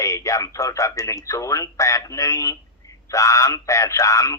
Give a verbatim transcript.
ย้ำโทรศัพท์ที่หนึ่งศูนย์แปดหนึ่งสามแปดสาม